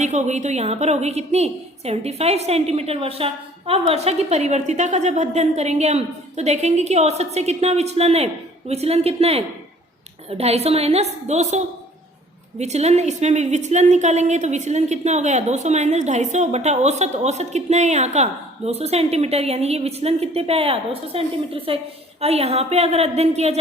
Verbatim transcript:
अधिक हो गई तो यहाँ पर हो गई कितनी पचहत्तर सेंटीमीटर वर्षा। अब वर्षा की परिवर्तिता का जब अध्ययन करेंगे हम तो देखेंगे कि औसत से कितना विचलन है, विचलन कितना है ढाई सौ माइनस दो सौ, विचलन इसमें भी विचलन निकालेंगे तो विचलन कितना हो गया दो सौ माइनस ढाई सौ बटा औसत, औसत कितना है यहाँ का दो सौ सेंटीमीटर, यानी ये विचलन कितने पे आया दो सौ सेंटीमीटर से। और यहाँ पे अगर अध्ययन किया जाए